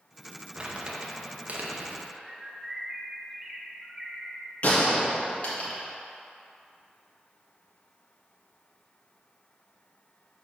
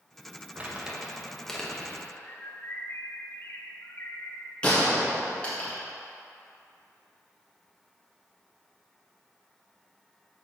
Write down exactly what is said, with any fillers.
(no speech)